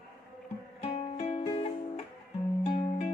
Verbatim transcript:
(no speech)